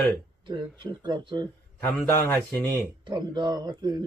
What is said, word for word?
집값을 담당하시니 담당하시니